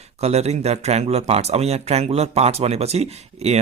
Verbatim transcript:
Colouring the triangular parts. अब यहाँ triangular parts भनेपछि